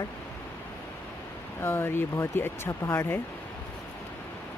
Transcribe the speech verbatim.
और ये बहुत ही अच्छा पहाड़ है।